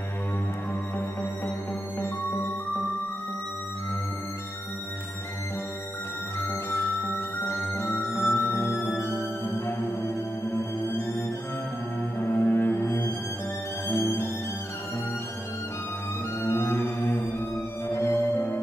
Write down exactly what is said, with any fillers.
(no speech)